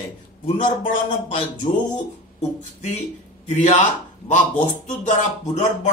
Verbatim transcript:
पुनर्बलन जो उक्ति क्रिया बा वस्तु द्वारा पुनर्बलन